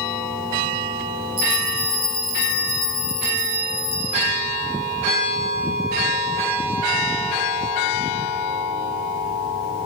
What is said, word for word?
(no speech)